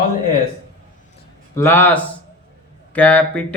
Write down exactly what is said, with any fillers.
small S plus capital